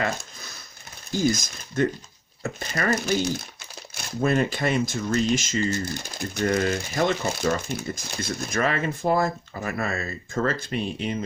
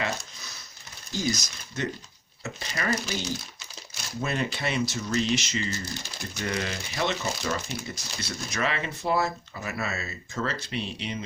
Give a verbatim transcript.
at is that apparently when it came to reissue the helicopter, I think it's, is it the Dragonfly? I don't know, correct me in